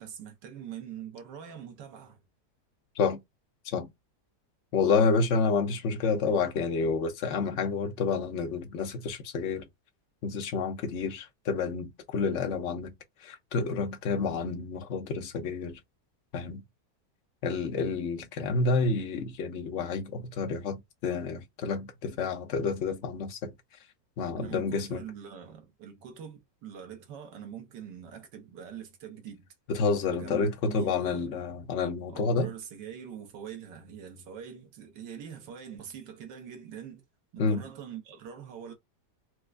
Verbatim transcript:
بس محتاج من برايا متابعة. صح. صح. والله يا باشا انا ما عنديش مشكله اتابعك يعني، وبس اهم حاجه برضه طبعا ان الناس اللي بتشرب سجاير ما تنزلش معاهم كتير، تبعد كل العالم عنك، تقرا كتاب عن مخاطر السجاير، فاهم؟ ال الكلام ده ي- يعني يوعيك اكتر، يحط يعني يحط لك دفاع تقدر تدافع عن نفسك مع أنا من قدام كتر جسمك. ال- الكتب اللي قريتها أنا ممكن أكتب ألف كتاب جديد بتهزر؟ انت قريت أجمع كتب عن فيه ال عن الموضوع ده؟ أضرار السجاير وفوائدها. هي الفوائد هي ليها فوائد بسيطة كده جدا مم. مقارنة بأضرارها.